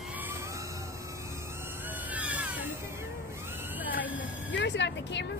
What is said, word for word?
Yours got the camera?